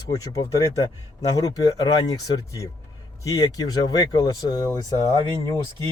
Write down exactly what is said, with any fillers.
хочу повторити, на групі ранніх сортів. Ті, які вже виколосилися, Авеню,